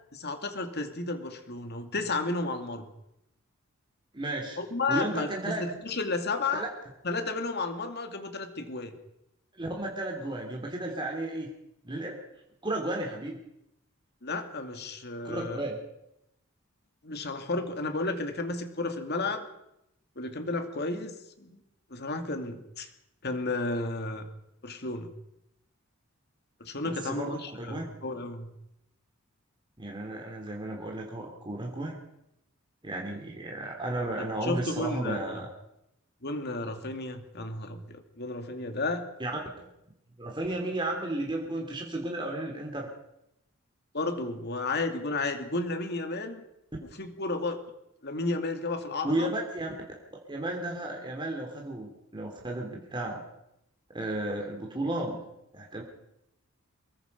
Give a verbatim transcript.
تسعتاشر تسديده لبرشلونه وتسعه منهم على المرمى. ماشي. هم ما تسددوش الا سبعه، ثلاثه منهم على المرمى، جابوا ثلاث اجوان. اللي هم ثلاث جوان، يبقى كده الفعاليه ايه؟ كره جوان يا حبيبي. لا مش كره جوان، مش على حوار. انا بقول لك اللي كان ماسك كوره في الملعب واللي كان بيلعب كويس بصراحه كان كان برشلونه. برشلونه كانت عامله ماتش قوي قوي. يعني انا انا زي ما انا بقول لك هو كوره جوان. يعني انا انا عمري الصراحه جون رافينيا، يا نهار ابيض، جون رافينيا ده يا عم. رافينيا مين يا عم اللي جاب جون؟ انت شفت الجون الاولاني الانتر برضه وعادي، جون عادي، جون لامين يامال. وفي كوره برضه لامين يامال جابها في العارضه. ويامال يامال ده يامال لو خدوا لو خدوا بتاع البطوله